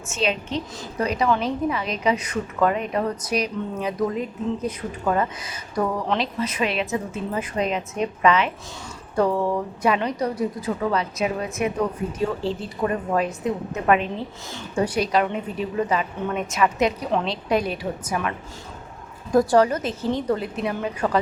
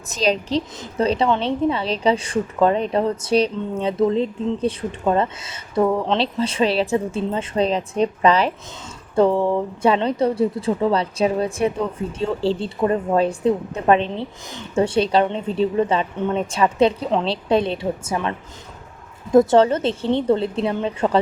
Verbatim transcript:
আর কি। তো এটা অনেক দিন আগেকার শ্যুট করা, এটা হচ্ছে দোলের দিনকে শ্যুট করা। তো অনেক মাস হয়ে গেছে, দু তিন মাস হয়ে গেছে প্রায়। তো জানোই তো, যেহেতু ছোটো বাচ্চা রয়েছে তো ভিডিও এডিট করে ভয়েস দিয়ে উঠতে পারিনি, তো সেই কারণে ভিডিওগুলো দাঁড় মানে ছাড়তে আর কি অনেকটাই লেট হচ্ছে আমার। তো চলো দেখিনি, দোলের দিন আমরা সকাল